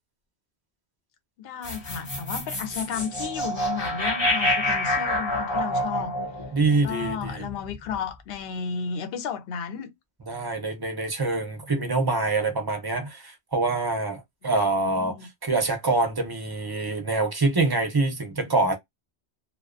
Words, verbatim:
ได้ค่ะ แต่ว่าเป็นอาชญากรรมที่อยู่ในหนังเรื่อง High Potential นะคะ ที่เราชอบ ดี ก็ๆ ๆ เรามาวิเคราะห์ใน episode นั้น ได้ ใน ใน ในเชิง Criminal Minds อะไรประมาณเนี้ย เพราะว่า เอ่อ อืม คืออาชญากรจะมีแนวคิดยังไงที่ถึงจะก่อ